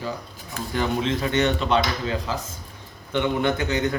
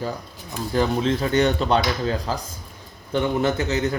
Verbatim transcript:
आमच्या मुलींसाठी तो बाटा ठेवूया खास. तर उन्हाच्या कैरीसाठी